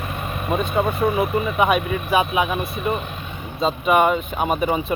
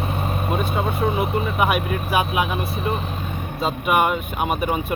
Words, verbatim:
মরিচটা অবশ্য নতুন একটা হাইব্রিড জাত লাগানো ছিল, জাতটা আমাদের অঞ্চল